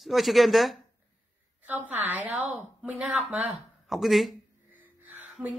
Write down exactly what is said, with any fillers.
Sao mày chơi game thế? Không phải đâu, mình đang học mà. Học cái gì? Mình